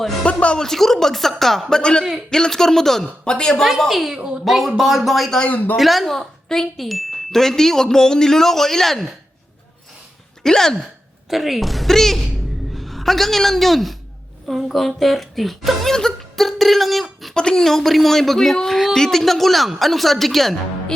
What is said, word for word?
Ba't bawal? Siguro bagsak ka. Ba't ilan, ilan score mo doon? Pati yung bawal. Oh, bawal, bawal ba kayo tayo yun? Bawal. Ilan? twenty. twenty? Huwag mo akong niloloko. Ilan? Ilan? three. three? Hanggang ilan yun? Hanggang thirty. Tangin na, three lang yun. Patingin nga ako, bari mo nga yung bag mo. Titignan ko lang. Anong subject yan?